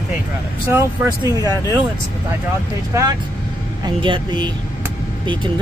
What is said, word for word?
page rather. So first thing we gotta do, let's put the hydraulic page back and get the beacon